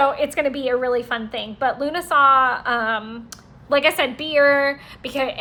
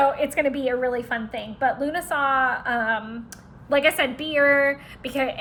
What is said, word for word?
So it's going to be a really fun thing. But Luna saw, um, like I said, beer, because